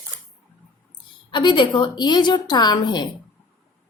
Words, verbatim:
अभी देखो ये जो टर्म है